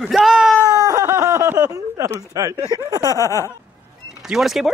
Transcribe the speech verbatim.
No! That was tight. Do you want a skateboard?